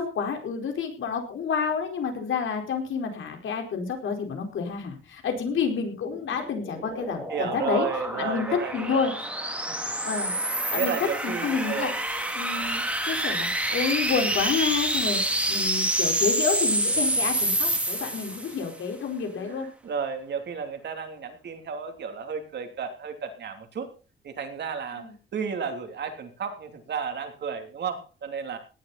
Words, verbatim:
quá, ừ, đôi khi bọn nó cũng wow đấy, nhưng mà thực ra là trong khi mà thả cái icon sốc đó thì bọn nó cười ha hả. Ờ, chính vì mình cũng đã từng trải qua cái cảm cảm Hiểu giác đấy, rồi, bạn mình thích mình thôi. Ờ, bạn Nghĩa mình là thích nhiều thì khi mình mới lại, ừm, chia sẻ là "Ôi, buồn quá ha!" Xong rồi mình, kiểu, chế giễu thì mình sẽ thêm cái icon khóc, đấy, bạn mình cũng hiểu cái thông điệp đấy luôn. rồi, nhiều khi là người ta đang nhắn tin theo cái kiểu là hơi cười cợt, hơi cợt nhả một chút, thì thành ra là Ừm. tuy là gửi icon khóc nhưng thực ra là đang cười, đúng không? Cho nên là